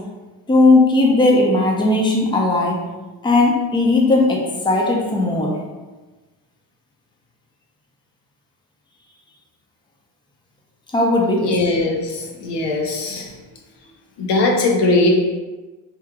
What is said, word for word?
to keep their imagination alive and leave them excited for more. How would we proceed? Yes, yes. That's a great